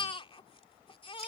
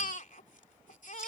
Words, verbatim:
(no speech)